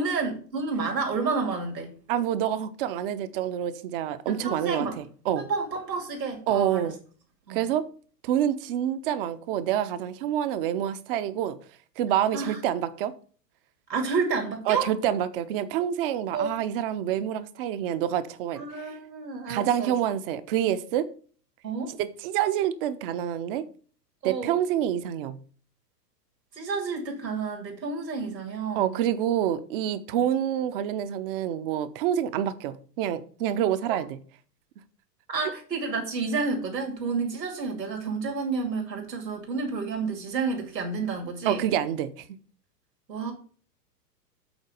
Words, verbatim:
돈은 돈은 많아? 얼마나 많은데? 아, 뭐 너가 걱정 안 해도 될 정도로 진짜 엄청 많은 것 같아. 어. 펑펑 펑펑 쓰게. 어. 알았어. 그래서 돈은 진짜 많고 내가 가장 혐오하는 외모와 스타일이고 그 마음이 절대 안 바뀌어. 아, 절대 안 바뀌어? 어, 절대 안 바뀌어. 그냥 평생 막, 아, 이 사람 외모랑 스타일이 그냥 너가 정말 아, 가장 알았어, 혐오하는 스타일. 브이에스 어? 진짜 찢어질 듯 가난한데 내 어. 평생의 이상형. 찢어질 듯 가난한데 평생 이상형. 어, 그리고 이 돈 관련해서는 뭐 평생 안 바뀌어. 그냥, 그냥 그러고 살아야 돼. 아, 그니까 나 지금 이상했거든? 돈이 찢어지면 내가 경제관념을 가르쳐서 돈을 벌게 하면 되지. 이상했는데 그게 안 된다는 거지? 어, 그게 안 돼. 와,